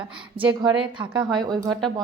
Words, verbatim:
যে ঘরে থাকা হয় ওই ঘরটা